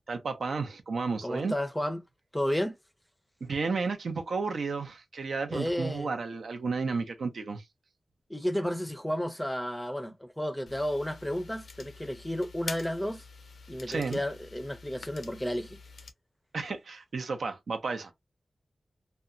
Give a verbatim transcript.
Tal papá, ¿cómo vamos? ¿Todo ¿Cómo bien? estás, Juan? ¿Todo bien? Bien, men, aquí un poco aburrido. Quería de pronto como Eh, jugar al- alguna dinámica contigo. ¿Y qué te parece si jugamos a, bueno, un juego que te hago unas preguntas, tenés que elegir una de las dos y me tenés que Sí, dar eh, una explicación de por qué la elegí? listo, pa, va para esa.